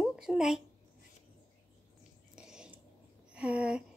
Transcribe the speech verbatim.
xuống đây. À,